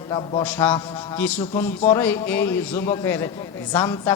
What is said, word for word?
একটা বসা। কিছুক্ষণ পরে এই যুবকের জানটা